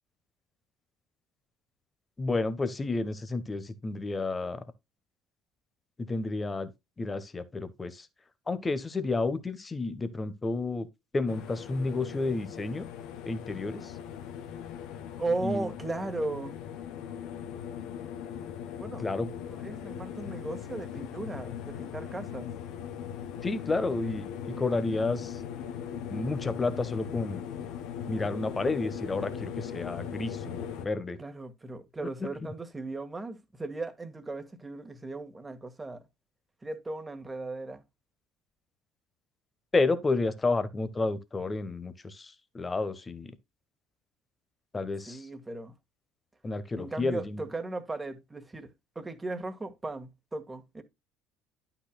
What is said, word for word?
Bueno, pues sí, en ese sentido sí tendría, sí tendría gracia, pero pues, aunque eso sería útil si de pronto te montas un negocio de diseño de interiores Oh, y claro. Bueno, claro, podrías armarte un negocio de pintura, de pintar casas. sí, claro, y, y cobrarías mucha plata solo con mirar una pared y decir, ahora quiero que sea gris o verde. Claro, pero claro, saber tantos idiomas sería en tu cabeza que yo creo que sería una cosa, sería toda una enredadera. Pero podrías trabajar como traductor en muchos lados y tal Sí, vez pero en en arqueología cambio, leyendo. tocar una pared, decir, ok, ¿quieres rojo? Pam, toco.